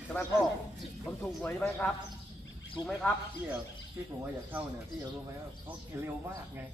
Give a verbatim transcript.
ใช่ไหมพ่อผมถูกหวยใช่ไหมครับถูกไหมครับที่ที่ผมว่าอยากเข้าเนี่ยที่อยากรู้ไหมว่าเขาเร็วมากไง